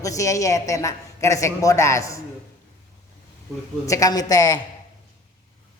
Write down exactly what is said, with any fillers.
ku si Yeye teh na keresek bodas cek kami teh